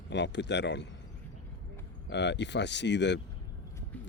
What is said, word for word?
and I'll put that on. Uh, if I see the